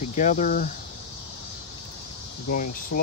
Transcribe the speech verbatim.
together, going slow.